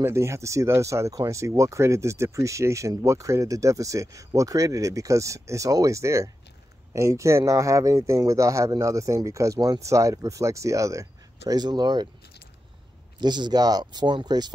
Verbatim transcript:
Then you have to see the other side of the coin, see what created this depreciation, what created the deficit, what created it, because it's always there. And you can't not have anything without having the other thing, because one side reflects the other. Praise the Lord. This is God. Forum Grace.